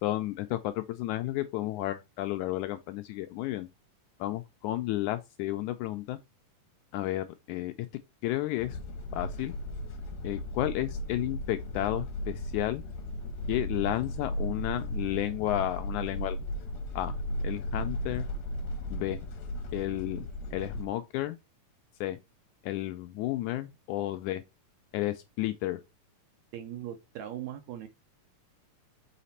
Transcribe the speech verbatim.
Son estos cuatro personajes los que podemos jugar a lo largo de la campaña, así que muy bien. Vamos con la segunda pregunta. A ver, eh, este creo que es fácil. Eh, ¿cuál es el infectado especial que lanza una lengua, una lengua A? El Hunter, B, el, el Smoker, C, el Boomer o D, el Splitter. Tengo traumas con esto.